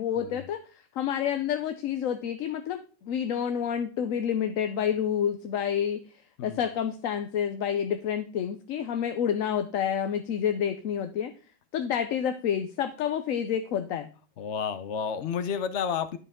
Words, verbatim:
वो होते हैं तो हमारे अंदर वो चीज़ होती है कि मतलब we don't want to be limited by rules, bye hmm, circumstances, by different things कि हमें उड़ना होता है, हमें चीज़ें देखनी होती हैं। तो दैट इज़ अ फेज़, सबका वो फेज़ एक होता है। वाह! वाह! मुझे मतलब आप